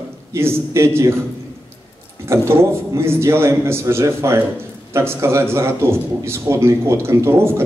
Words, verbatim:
из этих контуров мы сделаем эс ви джи файл, так сказать, заготовку, исходный код контуров,